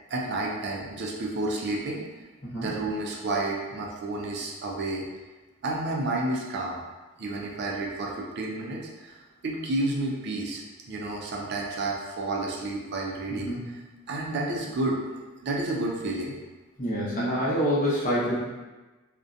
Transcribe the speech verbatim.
At night time, just before sleeping, the Mm-hmm. room is quiet, my phone is away, and my mind is calm. Even if I read for fifteen minutes, it gives me peace. You know, sometimes I fall asleep while reading, Mm-hmm. and that is good. That is a good feeling. Yes, and I always try to